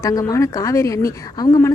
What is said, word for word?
தங்கமான காவேரி அண்ணி அவங்க மன